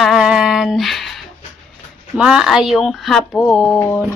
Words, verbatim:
Maayong hapon.